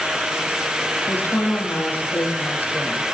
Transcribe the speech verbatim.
Eternal love,